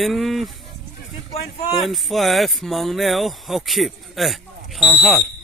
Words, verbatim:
in point five mang neo how keep eh hang hal